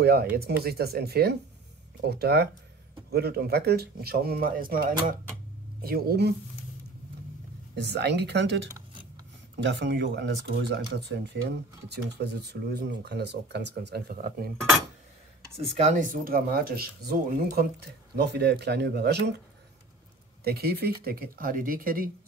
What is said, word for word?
Ja, jetzt muss ich das entfernen. Auch da rüttelt und wackelt. Und schauen wir mal erstmal einmal hier oben. Es ist eingekantet. Und da fange ich auch an, das Gehäuse einfach zu entfernen bzw. zu lösen und kann das auch ganz, ganz einfach abnehmen. Es ist gar nicht so dramatisch. So, und nun kommt noch wieder eine kleine Überraschung. Der Käfig, der H D D Caddy,